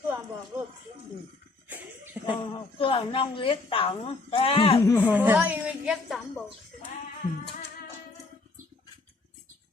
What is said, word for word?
ตัวบอกลูกตัวน้องเล็กต่างแต่ตัวอีเล็กต่างบอก